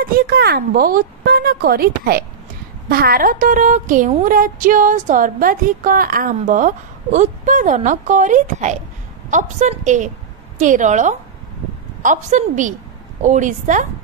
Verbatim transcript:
ସର୍ବାଧିକ ଆମ୍ବ ଉତ୍ପନ୍ନ କରିଥାଏ? ଭାରତର କେଉଁ ରାଜ୍ୟ ସର୍ବାଧିକ ଆମ୍ବ ଉତ୍ପାଦନ କରିଥାଏ? Option A Kerala, option B Odisha,